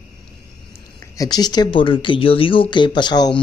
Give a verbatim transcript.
Existe porque yo digo que he pasado